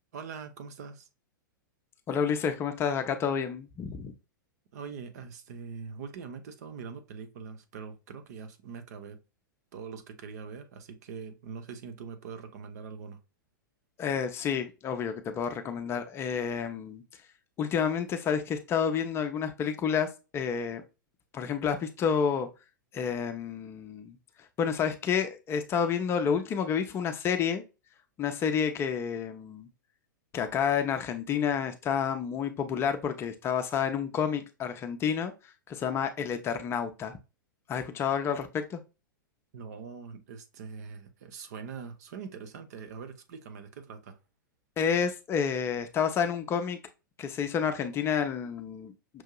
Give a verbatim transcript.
Hola, ¿cómo estás? Hola Ulises, ¿cómo estás? Acá todo bien. Oye, este, últimamente he estado mirando películas, pero creo que ya me acabé todos los que quería ver, así que no sé si tú me puedes recomendar alguno. Eh, sí, obvio que te puedo recomendar. Em, últimamente sabes que he estado viendo algunas películas. Eh, por ejemplo, has visto... em, bueno, ¿sabes qué? He estado viendo, lo último que vi fue una serie, una serie que, que acá en Argentina está muy popular porque está basada en un cómic argentino que se llama El Eternauta. ¿Has escuchado algo al respecto? No, este, eh, suena, suena interesante. A ver, explícame, ¿de qué trata? Es, eh, está basada en un cómic que se hizo en Argentina en-